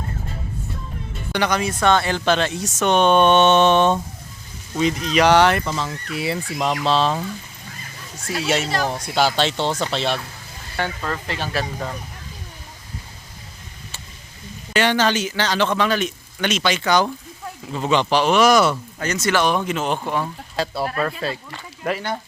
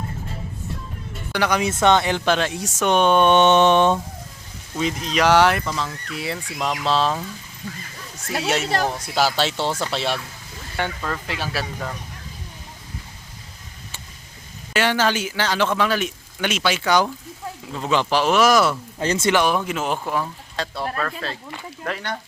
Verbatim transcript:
Ito na kami sa El Paraiso with Iyay, pamangkin, si Mamang, si Iyay mo, si tatay to sa payag. Perfect, ang ganda. Ayan, nali, na ano ka bang nali, nalipay ikaw? Gwapo-gwapa, oh. Ayan sila, oh, ginuo ko, oh. At, oh, perfect. Dahil na.